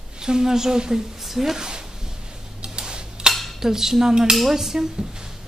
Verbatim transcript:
Темно-желтый цвет. Толщина ноль восемь.